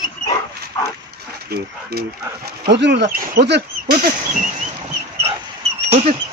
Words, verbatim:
Otur orada. Otur. Otur. Otur.